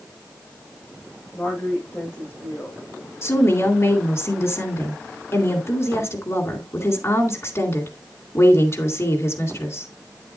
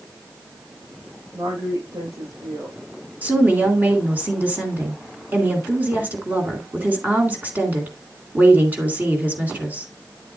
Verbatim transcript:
Marguerite tenses heel. Soon the young maiden was seen descending, and the enthusiastic lover, with his arms extended, waiting to receive his mistress.